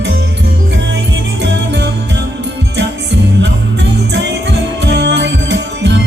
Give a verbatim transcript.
ใครได้เดินนำนำจากสิ้นลำตั้งใจทั้งกาย